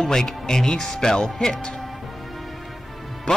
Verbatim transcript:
make any spell hit.